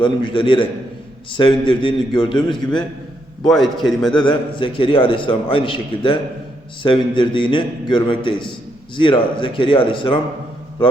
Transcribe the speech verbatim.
müjdeleyerek sevindirdiğini gördüğümüz gibi bu ayet-i kerimede de Zekeriya Aleyhisselam aynı şekilde sevindirdiğini görmekteyiz. Zira Zekeriya Aleyhisselam